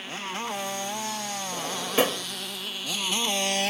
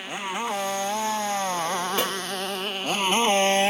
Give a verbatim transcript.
(no speech)